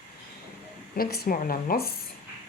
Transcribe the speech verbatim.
نقسمه على النص